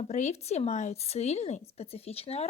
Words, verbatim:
Чорнобривці мають сильний специфічний аромат.